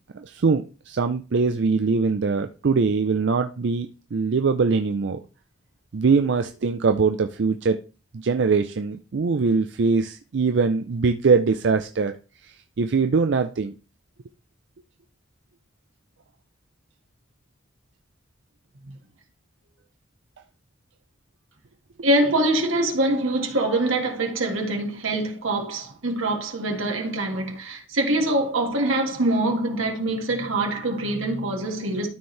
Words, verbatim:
Soon, some place we live in the today will not be livable anymore. We must think about the future generation who will face even bigger disaster if we do nothing. Air pollution is one huge problem that affects everything: health, crops, crops, weather, and climate. Cities o- often have smog that makes it hard to breathe and causes serious